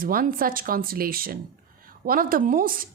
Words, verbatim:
One such constellation, one of the most